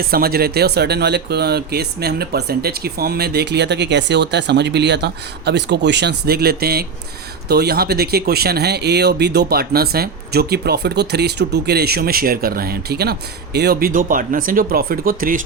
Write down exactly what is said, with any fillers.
समझ रहे थे और सर्टेन वाले केस में हमने परसेंटेज की फॉर्म में देख लिया था कि कैसे होता है, समझ भी लिया था। अब इसको क्वेश्चंस देख लेते हैं। तो यहाँ पे देखिए क्वेश्चन है, ए और बी दो पार्टनर्स हैं जो कि प्रॉफिट को थ्री इस टू टू के रेशियो में शेयर कर रहे हैं, ठीक है ना। ए और बी दो पार्टनर्स हैं जो प्रॉफिट को थ्री